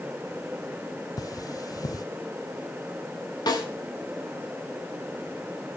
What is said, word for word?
(no speech)